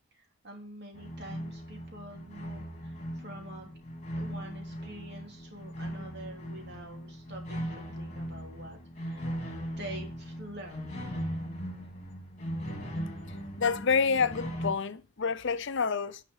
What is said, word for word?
Um, many times people move from a, one experience to another without stopping to think about what they've learned. That's very a good point. Reflection allows